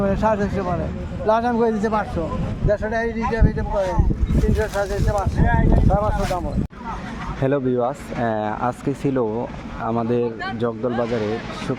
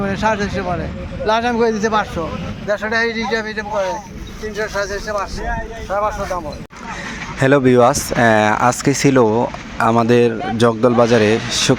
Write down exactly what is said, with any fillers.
মানে সাড়ে চারশো বলে লাস্ট আমি করে দিতে পাঁচশো দেড়শো টাকা রিটার্ন রিটার্ন করে তিনশো সাড়ে চারশো পাঁচশো সাড়ে পাঁচশো দাম হয়। হ্যালো ভিউয়ার্স, আজকে ছিল আমাদের জগদল বাজারে